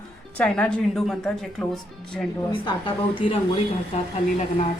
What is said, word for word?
China झेंडू म्हणतात, जे क्लोज झेंडू असतात. ताटाभोवती रांगोळी घालतात हल्ली लग्नात,